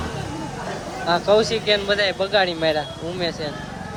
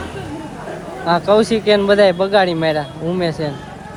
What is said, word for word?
આ કૌશિક એને બધાય બગાડી માર્યા ઘૂમે છે.